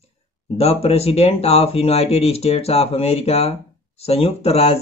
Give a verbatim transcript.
The President of United States of America, संयुक्त राज्य